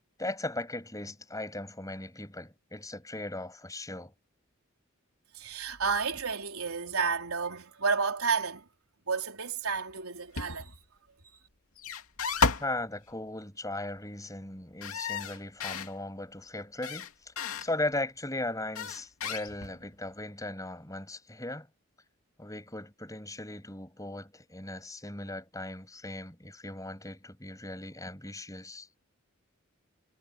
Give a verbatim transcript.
That's a bucket list item for many people. It's a trade off for sure. Uh, it really is. And um, what about Thailand? What's the best time to visit Thailand? Ah, the cool, dry season is generally from November to February, so that actually aligns well with the winter no- months here. We could potentially do both in a similar time frame if we wanted to be really ambitious.